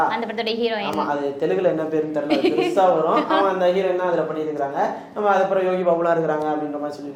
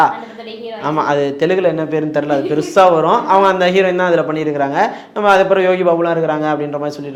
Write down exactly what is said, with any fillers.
அந்த படத்தோட ஹீரோயின். ஆமா, அது தெலுங்குல என்ன பேருன்னு தெரியல, அது பெருசா வரும். அவங்க அந்த ஹீரோயின் தான் அதுல பண்ணியிருக்காங்க. நம்ம அதுக்கப்புறம் யோகி பாபுலாம் இருக்கிறாங்க அப்படின்ற மாதிரி சொல்லி